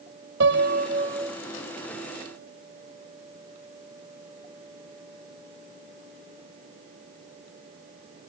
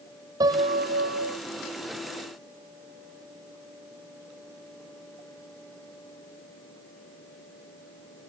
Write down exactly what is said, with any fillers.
(no speech)